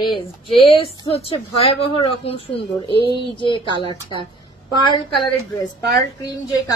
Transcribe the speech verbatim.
Dress dress হচ্ছে ভয়াবহ রকম সুন্দর। এই যে কালারটা পার্ল কালারের ড্রেস, পার্ল ক্রিম যে